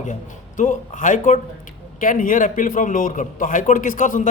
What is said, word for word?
गया। तो high court can hear appeal from lower court. तो हाई कोर्ट किसका सुनता